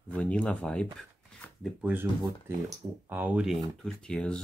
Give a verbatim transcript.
Vanilla Vibe. Depois eu vou ter o Aurea em turquesa.